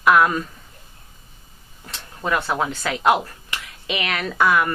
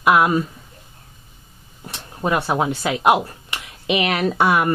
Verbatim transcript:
Um, what else I wanted to say? Oh, and um,